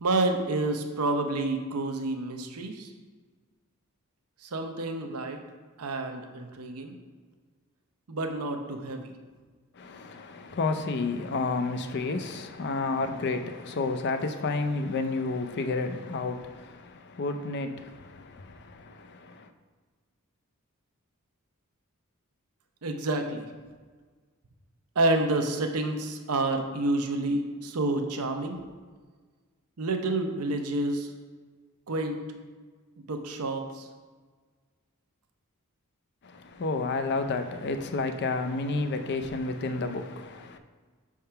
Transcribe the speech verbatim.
Mine is probably cozy mysteries, something light and intriguing, but not too heavy. Cozy uh, mysteries uh, are great, so satisfying when you figure it out, wouldn't it? Exactly. And the settings are usually so charming. Little villages, quaint bookshops. Oh, I love that. It's like a mini vacation within the book.